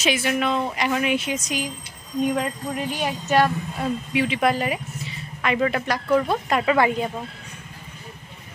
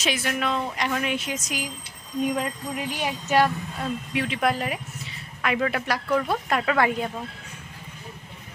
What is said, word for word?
সেই জন্য এখন এসেছি নিউ ব্যারাকপুরেরই একটা বিউটি পার্লারে আইব্রোটা প্লাক করব, তারপর বাড়ি যাব।